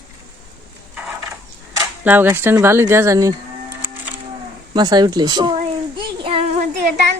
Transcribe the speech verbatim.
লাউ গাছটা ভালোই দেওয়া জানি মাথায় উঠলে